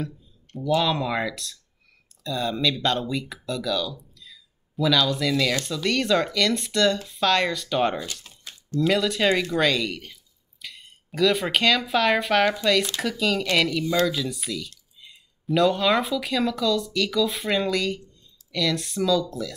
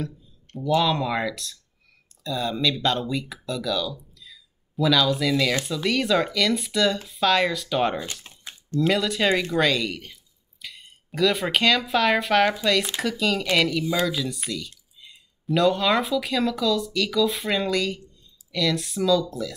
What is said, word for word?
Walmart uh, maybe about a week ago when I was in there. So these are Insta fire starters, military grade. Good for campfire, fireplace, cooking, and emergency. No harmful chemicals, eco-friendly, and smokeless.